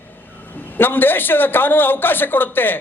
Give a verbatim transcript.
ನಮ್ಮ ದೇಶದ ಕಾನೂನು ಅವಕಾಶ ಕೊಡುತ್ತೆ.